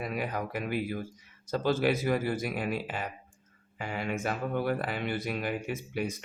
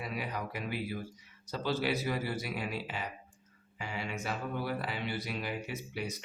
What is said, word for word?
then guys, how can we use? Suppose guys you are using any app, and example for guys I am using guys this Play Store.